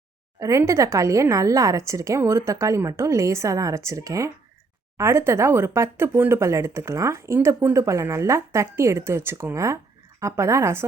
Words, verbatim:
ரெண்டு தக்காளியை நல்லா அரைச்சிருக்கேன், ஒரு தக்காளி மட்டும் லேசாக தான் அரைச்சிருக்கேன். அடுத்ததாக ஒரு பத்து பூண்டு பல் எடுத்துக்கலாம். இந்த பூண்டு பல்லை நல்லா தட்டி எடுத்து வச்சுக்கோங்க, அப்போ தான் ரசம்